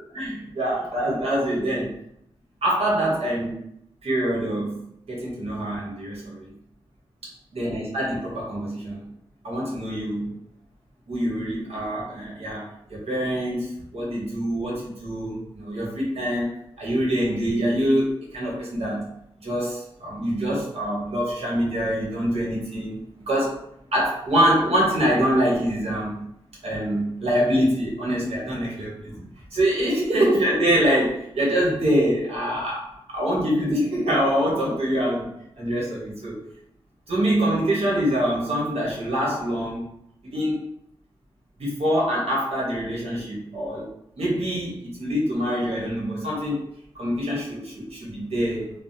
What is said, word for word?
Yeah, that's that's it. Then after that um period of getting to know her and the rest of it, then I start the proper conversation. I want to know you, who you really are, uh, yeah, your parents, what they do, what you do, you know, your free time. Are you really engaged? Are you a kind of person that just um, you just um, love social media? You don't do anything because at one one thing I don't like is um um liability. Honestly, I don't like liability. So if, if you're there, like you're just there, uh, I won't give you the, I won't talk to you and, and the rest of it. So to me, communication is um something that should last long, even before and after the relationship, or maybe it will lead to marriage. I don't know, but something communication should should, should be there